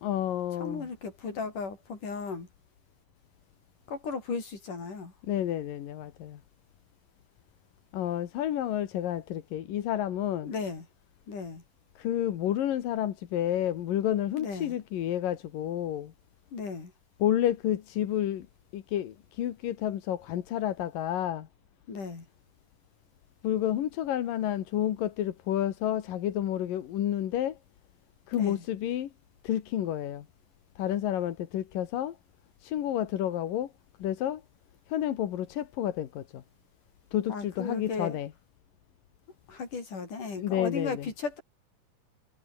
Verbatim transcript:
어. 창문을 이렇게 보다가 보면 거꾸로 보일 수 있잖아요. 네네네네, 맞아요. 어, 설명을 제가 드릴게요. 이 사람은 네, 네, 그 모르는 사람 집에 물건을 훔치기 위해 가지고 네, 몰래 그 집을 이렇게 기웃기웃하면서 관찰하다가 네, 물건 훔쳐갈 만한 좋은 것들을 보여서 자기도 모르게 웃는데 그 네. 모습이 들킨 거예요. 다른 사람한테 들켜서 신고가 들어가고 그래서 현행법으로 체포가 된 거죠. 도둑질도 아, 하기 전에. 하기 전에 그러니까 어딘가에 비쳤다.